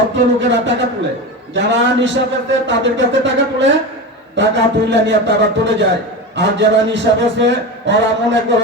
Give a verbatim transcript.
লোকেরা টাকা তুলে, যারা নিঃশ্বাস আছে তাদের কাছে টাকা তুলে, টাকা তুলে নিয়ে তারা চলে যায়। আর যারা নিঃশ্বাস আছে ওরা মনে করে